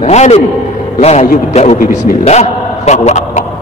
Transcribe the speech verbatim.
halin la yubda'u bi bismillah fahuwa aqta.